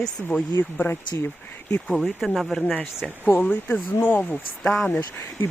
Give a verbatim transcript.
своїх братів. І коли ти навернешся, коли ти знову встанеш і